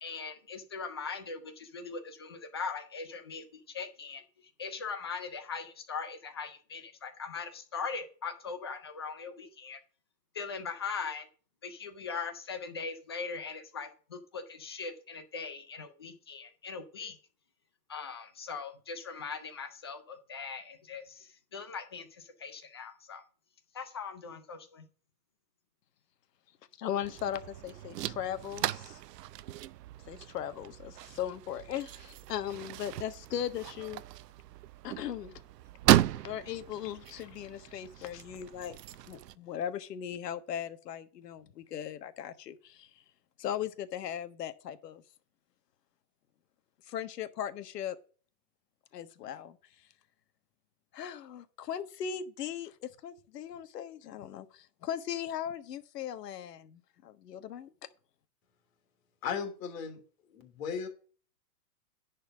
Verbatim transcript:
And it's the reminder, which is really what this room is about, like as your midweek check-in, it's your reminder that how you start isn't how you finish. Like I might have started October, I know we're only a weekend, feeling behind, but here we are seven days later, and it's like, look what can shift in a day, in a weekend, in a week. Um, so just reminding myself of that and just feeling like the anticipation now. So that's how I'm doing, Coach Lee. I want to start off and say safe travels. Safe travels. That's so important. Um, but that's good that you are able to be in a space where you like whatever she need help at. It's like, you know, we good. I got you. It's always good to have that type of friendship, partnership as well. Quincy D. Is Quincy D on the stage? I don't know. Quincy, how are you feeling? I'll yield the mic. I am feeling way